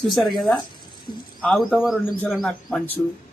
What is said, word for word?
చూసారు కదా, ఆగుతావా రెండు నిమిషాలు నాకు పంచు.